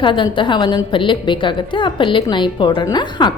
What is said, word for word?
ಆದಂತಹ ಒಂದೊಂದು ಪಲ್ಯಕ್ಕೆ ಬೇಕಾಗುತ್ತೆ. ಆ ಪಲ್ಯಕ್ಕೆ ನಾನು ಈ ಪೌಡ್ರನ್ನ ಹಾಕಿ